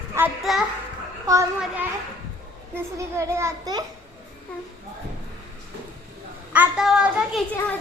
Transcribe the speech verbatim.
आता हॉलमध्ये आहे, दुसरीकडे जाते. आता बघा किचन मध्ये